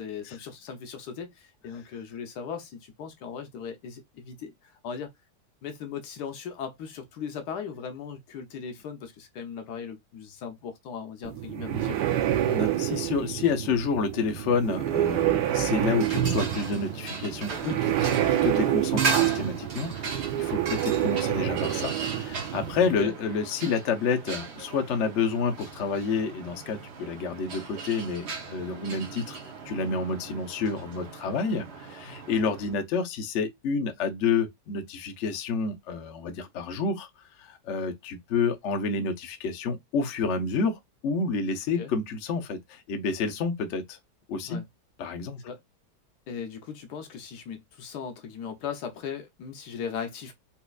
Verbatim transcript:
Et ça me, sur- ça me fait sursauter. Et donc, euh, je voulais savoir si tu penses qu'en vrai, je devrais essa- éviter, on va dire, mettre le mode silencieux un peu sur tous les appareils ou vraiment que le téléphone, parce que c'est quand même l'appareil le plus important, on va dire, entre guillemets, à mes yeux. Ben, si, sur- si à ce jour le téléphone, euh, c'est là où tu reçois le plus de notifications, qui te déconcentre systématiquement, il faut peut-être commencer déjà par ça. Après, le, le- si la tablette, soit tu en as besoin pour travailler, et dans ce cas, tu peux la garder de côté, mais euh, au même titre, tu la mets en mode silencieux, en mode travail. Et l'ordinateur, si c'est une à deux notifications, euh, on va dire par jour, euh, tu peux enlever les notifications au fur et à mesure ou les laisser Ok, comme tu le sens en fait. Et baisser le son peut-être ouais, aussi, par c'est exemple. vrai. Et du coup, tu penses que si je mets tout ça, entre guillemets, en place, après, même si je les réactive